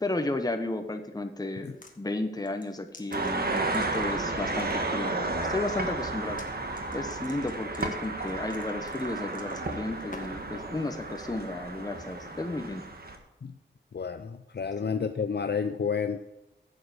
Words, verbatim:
pero yo ya vivo prácticamente veinte años aquí en, en Quito, es bastante frío acá. Estoy bastante acostumbrado. Es lindo porque es como que hay lugares fríos, hay lugares calientes y pues uno se acostumbra al lugar, ¿sabes? Es muy lindo. Bueno, realmente tomaré en cuenta